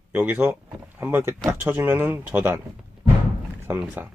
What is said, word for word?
여기서 한번 이렇게 딱 쳐주면은 저단 삼, 사